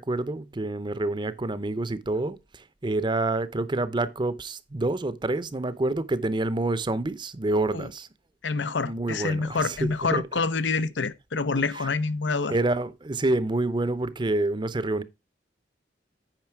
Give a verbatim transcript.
recuerdo que me reunía con amigos y todo. Era, creo que era Black Ops dos o tres, no me acuerdo, que tenía el modo de zombies de hordas. El mejor, Muy es el bueno, mejor, sí. el mejor Call of Duty de la historia, pero por lejos, no hay ninguna duda. Era, sí, muy bueno porque uno se reunía